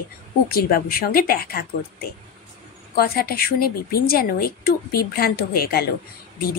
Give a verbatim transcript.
উকিলবাবুর সঙ্গে দেখা করতে। কথাটা শুনে বিপিন যেন একটু বিভ্রান্ত হয়ে গেল। দিদি